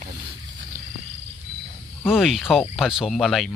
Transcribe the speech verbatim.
เฮ้ยเขาผสมอะไร